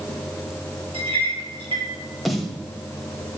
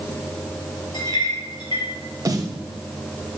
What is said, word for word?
(no speech)